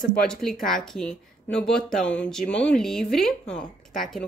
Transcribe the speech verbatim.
Você pode clicar aqui no botão de mão livre, ó, que tá aqui no